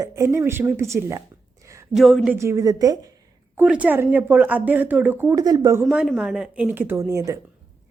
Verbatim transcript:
എന്നെ വിഷമിപ്പിച്ചില്ല. ജോവിൻ്റെ ജീവിതത്തെ കുറിച്ചറിഞ്ഞപ്പോൾ അദ്ദേഹത്തോട് കൂടുതൽ ബഹുമാനമാണ് എനിക്ക് തോന്നിയത്.